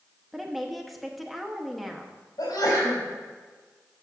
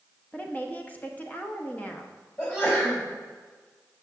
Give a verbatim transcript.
but it may be expected hourly now.